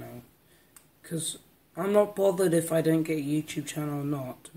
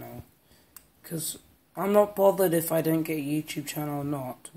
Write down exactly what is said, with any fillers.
Because I'm not bothered if I don't get a YouTube channel or not.